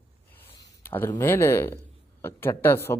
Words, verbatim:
ಅದ್ರ ಮೇಲೆ ಕೆಟ್ಟ ಸ್ವಭಾವ